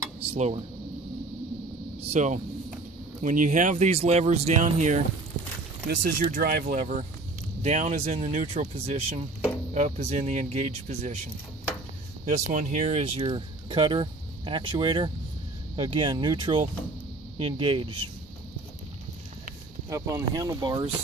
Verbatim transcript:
slower. So when you have these levers down here, this is your drive lever. Down is in the neutral position, up is in the engaged position. This one here is your cutter actuator. Again, neutral, engaged. Up on the handlebars,